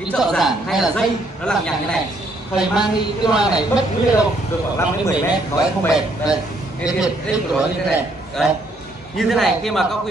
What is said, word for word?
Cái trợ giảng hay là dây nó làm nhạc như này, thầy mang đi cái loa này mất cái đâu được khoảng năm đến mười mét, nói không bền. Đây, cái thiệt cái của nó như thế này. Đấy. Như thế này khi mà các